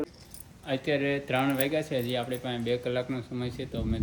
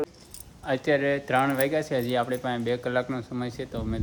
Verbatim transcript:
અત્યારે ત્રણ વાગ્યા છે, હજી આપણી પાસે બે કલાકનો સમય છે, તો અમે